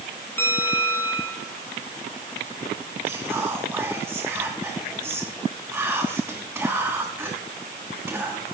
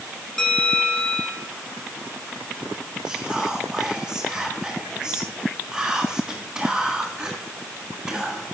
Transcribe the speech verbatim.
always happens after dark. Go.